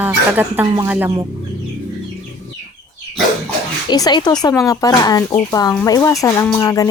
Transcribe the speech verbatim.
uh, kagat ng mga lamok. Isa ito sa mga paraan upang maiwasan ang mga ganito